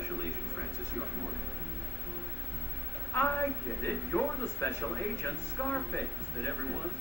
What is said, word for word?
Special Agent Francis York Morgan. I get it. You're the special agent Scarface that everyone's